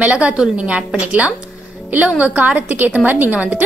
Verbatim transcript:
மிளகாத்தூள் நீங்க ஆட் பண்ணிக்கலாம். இல்ல உங்க காரத்துக்கு ஏத்த மாதிரி நீங்க வந்துட்டு